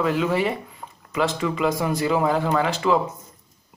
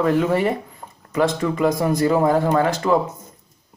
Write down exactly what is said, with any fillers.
Value है ये plus two plus one zero minus one minus two. अब